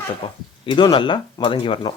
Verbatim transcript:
இப்போ இதுவும் நல்லா வதங்கி வரணும்.